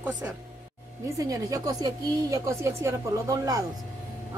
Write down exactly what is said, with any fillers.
coser. Bien, señores, ya cosí aquí, ya cosí el cierre por los dos lados.